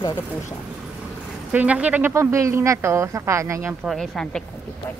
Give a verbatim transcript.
Dito po siya. So yung nakikita niyo pong building na to, sa kanan yan po ay Sante County Park.